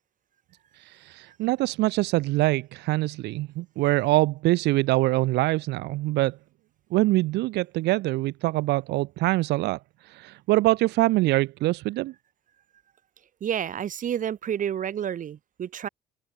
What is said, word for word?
Not as much as I'd like, honestly. We're all busy with our own lives now, but when we do get together, we talk about old times a lot. What about your family? Are you close with them? Yeah, I see them pretty regularly. We try